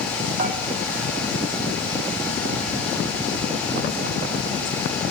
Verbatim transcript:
(no speech)